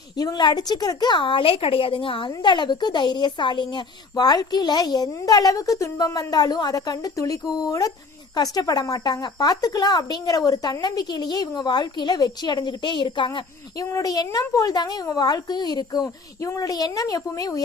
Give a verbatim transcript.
இவங்களை அடிச்சுக்கிறதுக்கு ஆளே கிடையாதுங்க. அந்த அளவுக்கு தைரியசாலிங்க. வாழ்க்கையில எந்த அளவுக்கு துன்பம் வந்தாலும் அதை கண்டு துளி கூட கஷ்டப்பட மாட்டாங்க. பார்த்துக்கலாம் அப்படிங்கிற ஒரு தன்னம்பிக்கையிலேயே இவங்க வாழ்க்கையில வெற்றி அடைஞ்சுக்கிட்டே இருக்காங்க. இவங்களோட எண்ணம் போல் தாங்க இவங்க வாழ்க்கையும் இருக்கும். இவங்களோட எண்ணம் எப்பவுமே